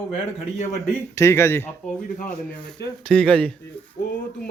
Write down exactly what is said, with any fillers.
ਉਹ ਵੈੜ ਖੜੀ ਆ ਵੱਡੀ। ਠੀਕ ਆ ਜੀ, ਆਪਾਂ ਉਹ ਵੀ ਦਿਖਾ ਦਿੰਨੇ ਆ ਵਿੱਚ। ਠੀਕ ਆ ਜੀ, ਤੇ ਉਹ ਤੂੰ